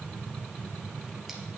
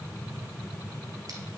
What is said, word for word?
(no speech)